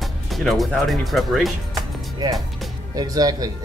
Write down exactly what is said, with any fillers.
you know, without any preparation. Yeah, exactly.